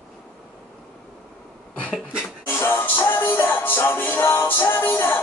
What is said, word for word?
(no speech)